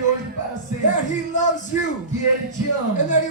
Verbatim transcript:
Hoje para sempre. That He loves you. Que Ele te ama. And that He